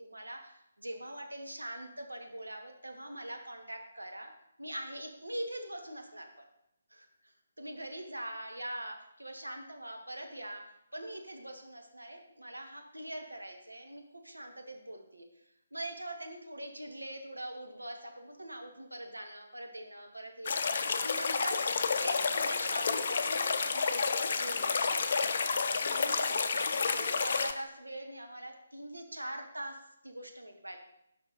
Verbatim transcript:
तुम्हाला जेव्हा वाटेल शांतपणे बोलावं, तेव्हा मला कॉन्टॅक्ट करा. मी आहे इत मी इथेच बसून असणार पण. तुम्ही घरी जा, या किंवा शांत व्हा, परत या. पण मी इथेच बसून असणार आहे. मला हा क्लिअर करायचा आहे. मी खूप शांततेत बोलतीये. मग याच्यावर त्यांनी थोडे चिडले, थोडं उठ-बस आपण बोलतो ना, उठून परत जाणं, परत येणं, परत तास वेळ आम्हाला तीन ते चार तास ती गोष्ट मिटवायला